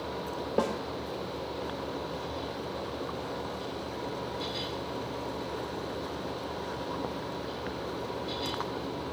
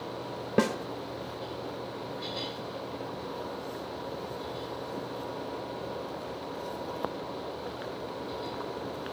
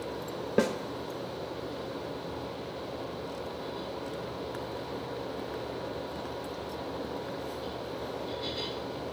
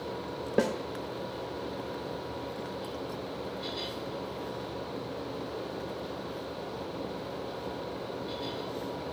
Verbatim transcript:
(no speech)